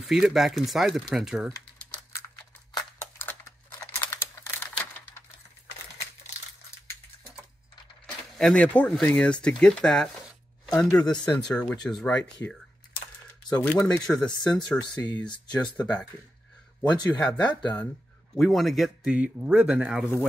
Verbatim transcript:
feed it back inside the printer. And the important thing is to get that under the sensor, which is right here. So we want to make sure the sensor sees just the backing. Once you have that done, we want to get the ribbon out of the way.